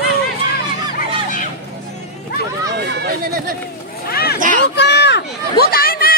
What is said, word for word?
Buka! Bukain na!